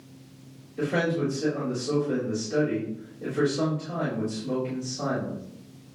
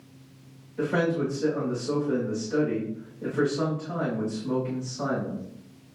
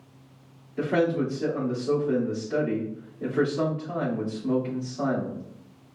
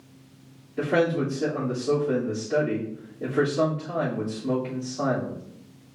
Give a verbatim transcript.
The friends would sit on the sofa in the study, and for some time would smoke in silence.